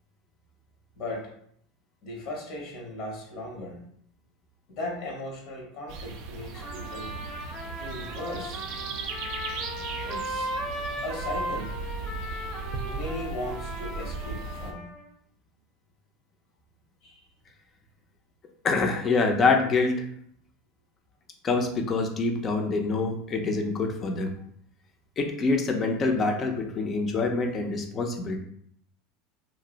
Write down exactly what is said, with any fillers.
but the frustration lasts longer. That emotional conflict makes people feel worse. It's a cycle many wants to escape from. Yeah, that guilt comes because deep down they know it isn't good for them. It creates a mental battle between enjoyment and responsibility.